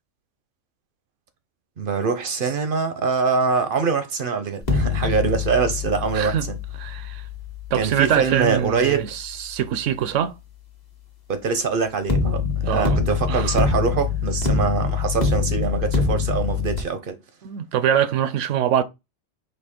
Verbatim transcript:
بروح سينما. آه عمري ما رحت سينما قبل كده. حاجة غريبة شوية، بس لا، عمري ما رحت سينما. طب كان في سمعت عن فيلم فيلم آه، قريب. سيكو سيكو صح؟ كنت لسه اقول لك عليه. اه آه، اه. كنت بفكر بصراحة اروحه، بس ما ما حصلش نصيب، يعني ما جاتش فرصة او ما فضيتش او كده. طب ايه رأيك نروح نشوفه مع بعض؟